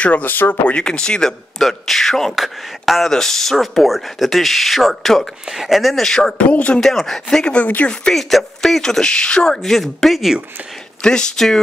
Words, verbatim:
of the surfboard, you can see the, the chunk out of the surfboard that this shark took. And then the shark pulls him down. Think of it with your face to face with a shark that just bit you. This dude